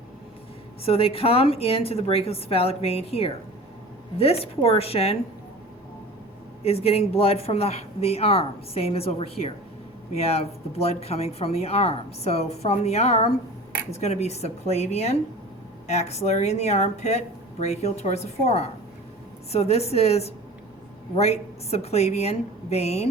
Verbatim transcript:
So they come into the brachiocephalic vein here. This portion is getting blood from the, the arm, same as over here. We have the blood coming from the arm. So from the arm is going to be subclavian, axillary in the armpit, brachial towards the forearm. So this is right subclavian vein.